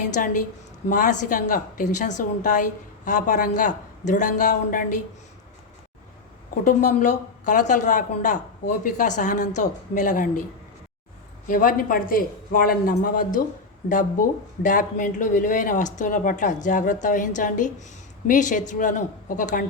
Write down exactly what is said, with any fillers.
పెంచండి. మానసికంగా టెన్షన్స్ ఉంటాయి. ఆ పరంగా దృఢంగా ఉండండి. కుటుంబంలో కలతలు రాకుండా ఓపిక సహనంతో మెలగండి. ఎవరిని పడితే వాళ్ళని నమ్మవద్దు. డబ్బు, డాక్యుమెంట్లు, విలువైన వస్తువుల పట్ల జాగ్రత్త వహించండి. మీ శత్రువులను ఒక కంట